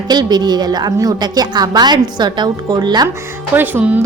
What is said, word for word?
নারকেল বেরিয়ে গেল। আমি ওটাকে আবার সর্ট আউট করলাম, করে সুন্দর